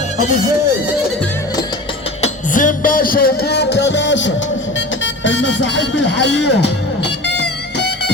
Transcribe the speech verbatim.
ابو زيد زين باشا وبوك يا باشا المساحيك بالحقيقه